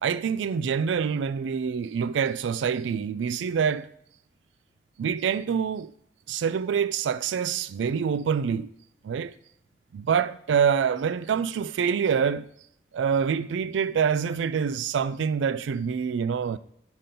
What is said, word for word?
I think in general, when we look at society, we see that we tend to celebrate success very openly, right? But uh, when it comes to failure, uh, we treat it as if it is something that should be, you know,